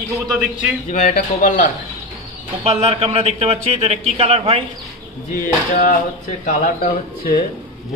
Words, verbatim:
কি কবুতর দেখছি? জি ভাই এটা কোপার লার্ক। কোপার লার্ক আমরা দেখতে পাচ্ছি। তো এটা কি কালার ভাই? জি এটা হচ্ছে কালারটা হচ্ছে